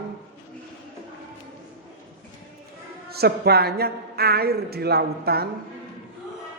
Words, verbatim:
sebanyak air di lautan